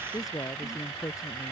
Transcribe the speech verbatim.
This verb is the unfortunate meaning